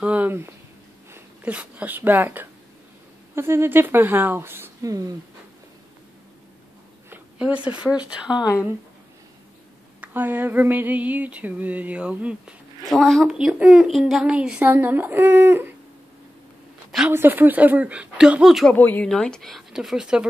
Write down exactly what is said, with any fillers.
Um, this flashback was in a different house. Hmm. It was the first time I ever made a YouTube video. Hmm. So I hope you mm, enjoy some of mm. That was the first ever Double Trouble Unite. The first ever